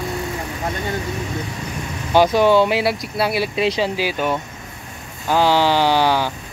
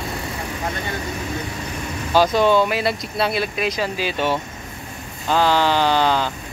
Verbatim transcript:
Kala niya nandun. Oh, so may nag-check ng electrician dito. Ah... Uh,